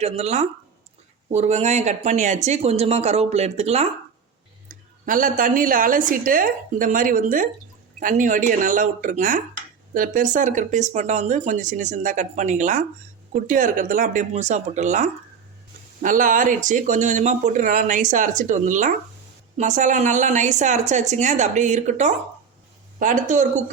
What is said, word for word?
வதக்கிட்டு வந்துடலாம். ஒரு வெங்காயம் கட் பண்ணியாச்சு. கொஞ்சமாக கருவேப்பிலை எடுத்துக்கலாம். நல்லா தண்ணியில் அலசிட்டு இந்த மாதிரி வந்து தண்ணி வடியை நல்லா விட்டுருங்க. இதில் பெருசாக இருக்கிற பீஸ் மட்டும் வந்து கொஞ்சம் சின்ன சின்னதாக கட் பண்ணிக்கலாம். குட்டியாக இருக்கிறதெல்லாம் அப்படியே முழுசாக போட்டுடலாம். நல்லா ஆறிடுச்சு. கொஞ்சம் கொஞ்சமாக போட்டு நல்லா நைஸாக அரைச்சிட்டு வந்துடலாம். மசாலா நல்லா நைஸாக அரைச்சாச்சுங்க. அது அப்படியே இருக்கட்டும். அடுத்து ஒரு குக்கர்